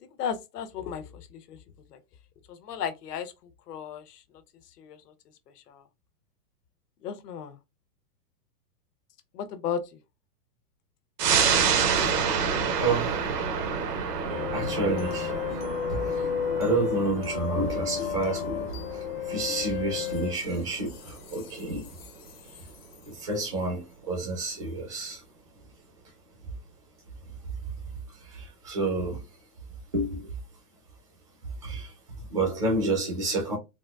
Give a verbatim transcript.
think that's that's what my first relationship was like. It was more like a high school crush, nothing serious, nothing special. Just no one. What about you? Um, actually, I don't know which one I would classify as a serious relationship. Okay, the first one wasn't serious, so but let me just say the second.